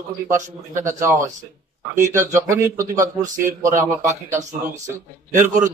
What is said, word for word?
কোটি পাঁচশো কোটি টাকা চাওয়া হয়েছে। আমি এটা যখনই প্রতিবাদ করছি এরপরে আমার বাকি কাজ শুরু হয়েছে। এরপরে